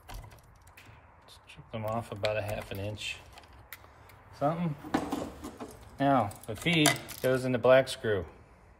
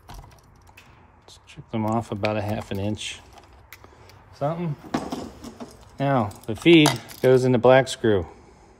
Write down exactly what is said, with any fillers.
Let's chip them off about a half an inch. Something. Now, the feed goes in the black screw.